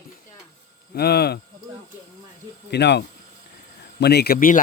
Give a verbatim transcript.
เออพี่น้องมื้อนี้ก็มี